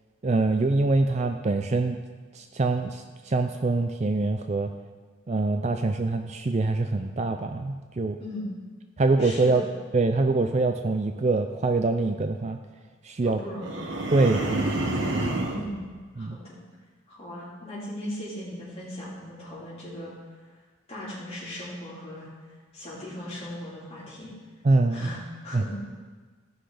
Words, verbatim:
呃，又因为它本身乡乡村田园和呃大城市它区别还是很大吧。就嗯，它如果说要是，对它如果说要从一个跨越到另一个的话，需要，都不容易。对，嗯，好的，好啊。那今天谢谢你的分享，我们讨论这个大城市生活和小地方生活的话题。嗯嗯。